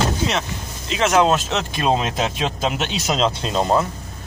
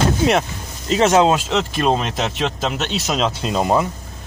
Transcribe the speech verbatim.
Igazából most öt kilométert jöttem, de iszonyat finoman.